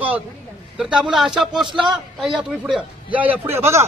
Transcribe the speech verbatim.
तर त्यामुळे अशा पोस्टला काही या तुम्ही पुढे या या पुढे बघा